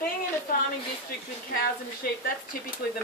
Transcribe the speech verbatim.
Being in a farming district with cows and sheep, that's typically the